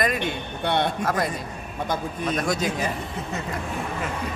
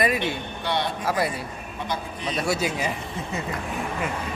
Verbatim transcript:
Ini apa ini? Mata kucing. Mata kucing ya.